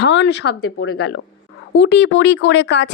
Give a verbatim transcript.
ঝন শব্দে পড়ে গেল। উটি পড়ি করে কাছে